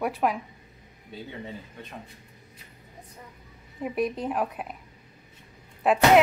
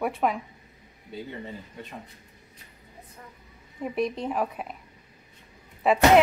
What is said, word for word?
Which one? Baby or mini? Which one? This one. Your baby? Okay. That's it.